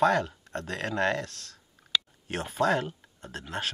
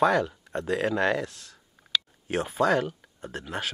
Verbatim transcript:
file at the N I S, your file at the National